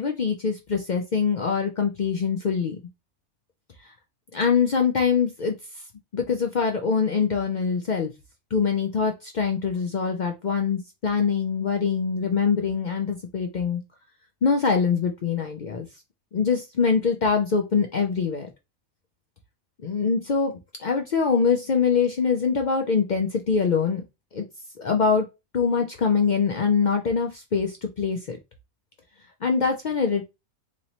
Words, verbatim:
never reaches processing or completion fully. And sometimes it's because of our own internal self. Too many thoughts trying to resolve at once, planning, worrying, remembering, anticipating. No silence between ideas. Just mental tabs open everywhere. Mm, So, I would say overstimulation isn't about intensity alone, it's about too much coming in and not enough space to place it. And that's when